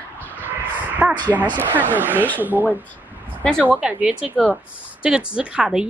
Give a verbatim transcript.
大体还是看着没什么问题，但是我感觉这个这个纸卡的